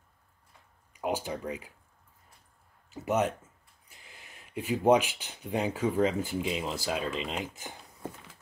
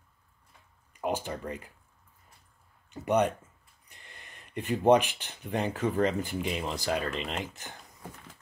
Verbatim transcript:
All-Star break. But if you'd watched the Vancouver-Edmonton game on Saturday night,